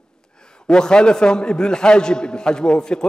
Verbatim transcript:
وخالفهم ابن الحاجب ابن الحاجب وهو فقه